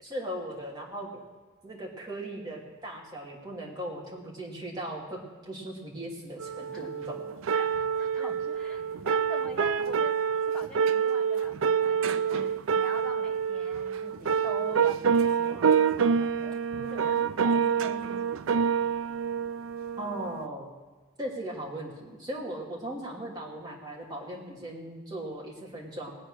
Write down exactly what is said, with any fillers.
适合我的，然后那个颗粒的大小也不能够我吞不进去到不不舒服噎死的程度，你懂吗？怎么样？我觉得吃保健品另外一个好处就是你要让每天自己都要做些什么。哦，这是一个好问题，所以我我通常会把我买回来的保健品先做一次分装。